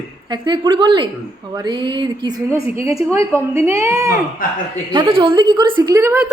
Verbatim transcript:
এক থেকে কুড়ি বললি? বাবারে কি সুন্দর শিখে গেছি ভাই কম দিনে। এত জলদি কি করে শিখলি রে ভাই?